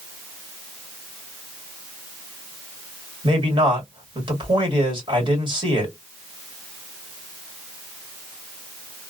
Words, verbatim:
Maybe not, but the point is, I didn't see it.